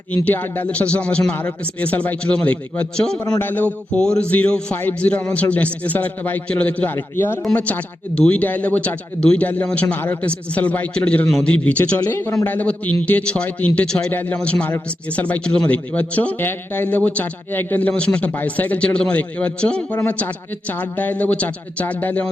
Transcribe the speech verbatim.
তিনটে আট ডায়াল সাথে আমরা সামনে আরো একটা স্পেশাল বাইক ছিল তোমরা দেখতে পাচ্ছ। আমরা ডায়াল দেবো ফোর জিরো ফাইভ জিরো আমাদের সামনে স্পেশাল একটা বাইক ছিল দেখতে পাচ্ছ আরটিআর। আমরা চারটে দুই ডায়াল দেবো, চারটে দুই ডায়াল দিলে আমাদের সামনে আরো একটা স্পেশাল বাইক ছিল যেটা নদীর বিচে চলে। আমরা ডায়াল দেবো তিনটে ছয়, তিনটে ছয় ডায়াল দিলে আমাদের সামনে আরো একটা স্পেশাল বাইক ছিল তোমরা দেখতে পাচ্ছ। এক ডায়াল দেবো চারটে এক ডায়াল দিলে আমাদের সামনে একটা বাইসাইকেল ছিল তোমরা দেখতে পাচ্ছ। আমরা চারটে চার ডায়াল দেবো, চারটে চার ডায়াল